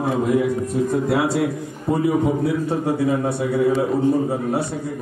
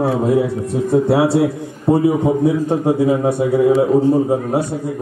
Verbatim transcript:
भइरहेको छ। त्यहाँ चाहिँ पोलियो खोप निरन्तरता दिन नसकेर यसलाई उन्मूल गर्न नसकेको